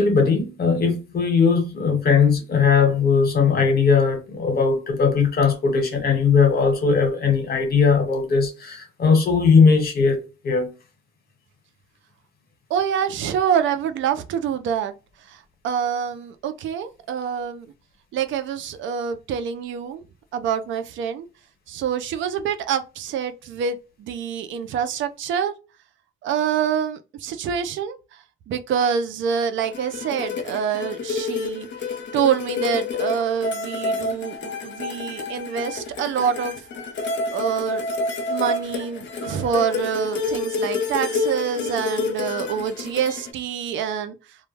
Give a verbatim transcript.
Buddy, uh, if your uh, friends have uh, some idea about the public transportation and you have also have any idea about this, uh, so you may share here. Oh yeah, sure. I would love to do that. Um, okay. Um, like I was uh, telling you about my friend. So she was a bit upset with the infrastructure um, situation because, uh, like I said, uh, she told me that uh, we do we invest a lot of uh, money for uh, things like taxes and uh, over G S T and